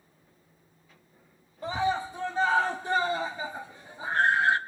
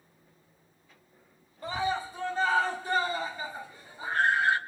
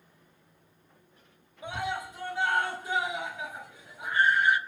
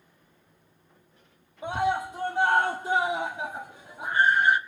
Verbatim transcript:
Vai, astronauta!